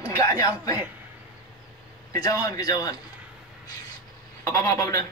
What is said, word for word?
Nggak nyampe. Kejauhan, kejauhan. Apa-apa, apa udah?